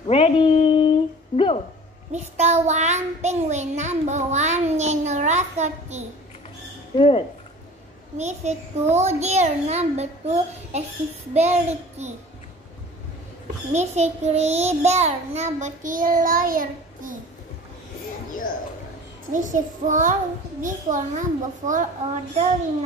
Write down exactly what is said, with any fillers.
Ready, go! Mister One, penguin number one, generosity. Good. Missus Two, deer number two, accessibility. Missus Three, bear number three, loyalty. Missus Four, before number four, orderly.